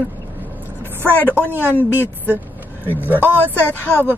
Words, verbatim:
fried onion bits. Exactly. Also it have